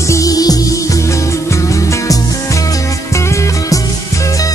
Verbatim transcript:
(no speech)